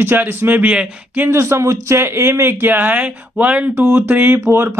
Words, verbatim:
विचार इसमें भी है, किंतु समुच्चय ए में क्या है, वन टू थ्री फोर